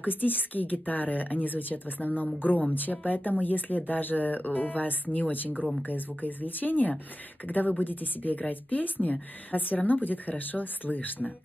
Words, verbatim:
Акустические гитары, они звучат в основном громче, поэтому если даже у вас не очень громкое звукоизвлечение, когда вы будете себе играть песни, вас все равно будет хорошо слышно.